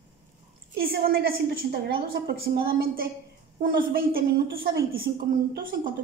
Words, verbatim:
y se van a ir a ciento ochenta grados aproximadamente unos veinte minutos a veinticinco minutos. En cuanto